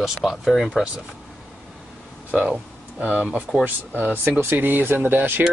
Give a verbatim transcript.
spot. Very impressive. So, um, of course, uh, single C D is in the dash here.